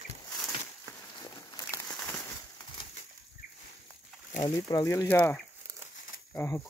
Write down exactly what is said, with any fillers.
Ali para ali ele já arrancou.